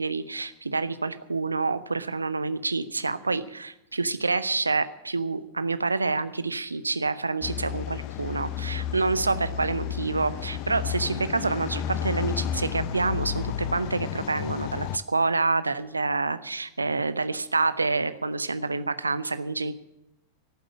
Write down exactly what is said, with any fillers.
devi fidare di qualcuno oppure fare una nuova amicizia. Poi più si cresce, più a mio parere è anche difficile fare amicizia con qualcuno. Non so per quale motivo, però se ci fai caso la maggior parte delle amicizie che abbiamo sono tutte quante che provengono dalla scuola, dal, eh, dall'estate, quando si andava in vacanza con i genitori